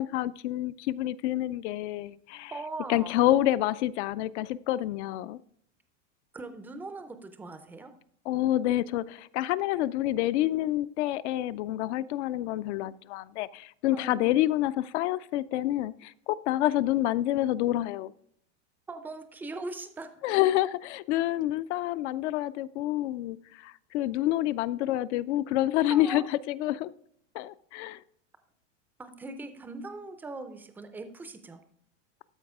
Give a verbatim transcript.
하 기 기분이 드는 게 약간 우와. 겨울의 맛이지 않을까 싶거든요. 그럼 눈 오는 것도 좋아하세요? 어 네. 저 그러니까 하늘에서 눈이 내리는 때에 뭔가 활동하는 건 별로 안 좋아하는데 눈 다 어. 내리고 나서 쌓였을 때는 꼭 나가서 눈 만지면서 놀아요. 아 너무 귀여우시다. 눈 눈사람 만들어야 되고 그 눈오리 만들어야 되고 그런 사람이라 어. 가지고 아 되게 감성적이시구나. F시죠?